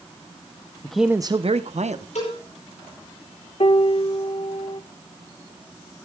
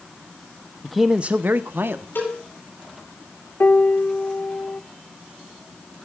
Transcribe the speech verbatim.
He came in so very quietly.